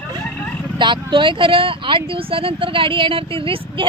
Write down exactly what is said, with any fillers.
टाकतोय खरं, आठ दिवसानंतर गाडी येणार ती रिस्क घ्या.